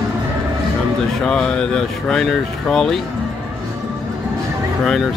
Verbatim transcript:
Comes the, the Shriners trolley. Shriners